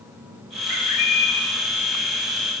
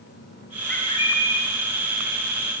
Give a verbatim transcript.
(no speech)